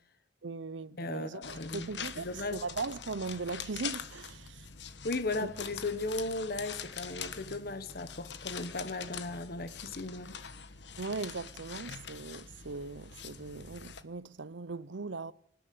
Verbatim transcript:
Oui, oui, oui. Et heu, Ça, c'est un peu compliqué, c'est mais c'est dommage. la base quand même de la cuisine. Oui, voilà, pour les oignons, l'ail, c'est quand même un peu dommage, ça apporte quand même pas mal dans la dans la cuisine, ouais. Ouais, exactement, c'est c'est c'est le oui, oui, totalement. Le goût là,